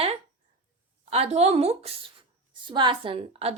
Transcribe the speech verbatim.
अधोमुख श्वासन।